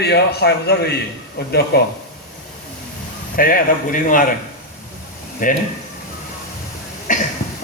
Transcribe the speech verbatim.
প্ৰিয় ছয় বছৰ হৈ অধ্যক্ষ সেয়া এটা বুঢ়ী নোৱাৰে